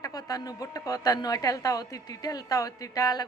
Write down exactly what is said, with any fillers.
బుట్ట కోతాను బుట్ట కోతాను అటు వెళ్తావు తిట్టి ఇటు వెళ్తావు తిట్ట అలా